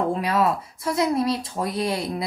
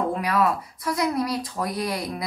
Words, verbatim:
오면 선생님이 저희에 있는